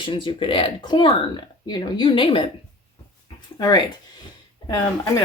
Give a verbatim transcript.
You could add corn, you know, you name it. All right. Um, I'm going to